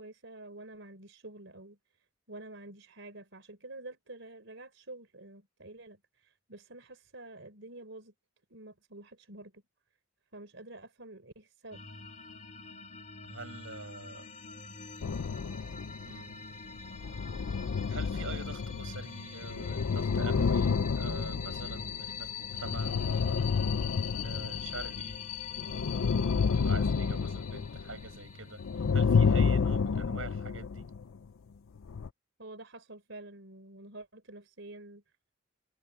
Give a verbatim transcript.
كويسة وأنا ما عنديش شغل أو وأنا ما عنديش حاجة، فعشان كده نزلت ر- رجعت الشغل أنا كنت قايلة لك. بس أنا حاسة الدنيا باظت، ما اتصلحتش برضو، فمش قادرة أفهم ايه السبب. هل آه، هل في أي ضغط أسري، آه، ضغط أبوي، آه، مثلا إحنا في مجتمع آه، شرقي بيبقوا عايزين يجوزوا البنت حاجة زي كده؟ هل في أي نوع من أنواع الحاجات دي؟ هو ده حصل فعلا وانهارت نفسيا،